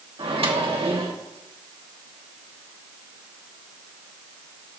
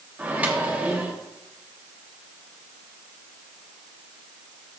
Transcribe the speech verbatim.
(no speech)